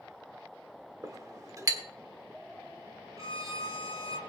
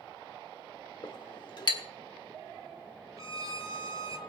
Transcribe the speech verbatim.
(no speech)